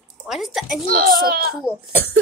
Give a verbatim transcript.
Why does the engine look so cool?